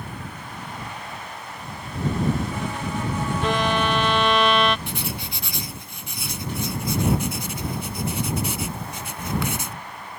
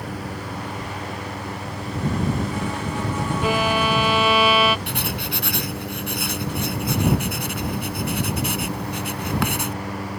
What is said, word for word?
(no speech)